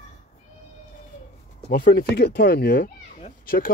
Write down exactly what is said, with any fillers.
My friend, if you get time, yeah, yeah? check out